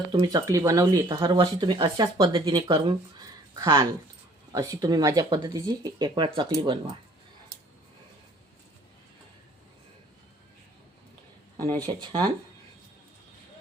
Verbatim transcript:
तुम्ही चकली बनवली तर हर वर्षी तुम्ही अशाच पद्धतीने करून खाल. अशी तुम्ही माझ्या पद्धतीची एक वेळा चकली बनवा आणि अशा छान